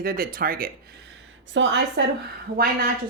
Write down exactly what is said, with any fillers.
good at Target. So I said, why not just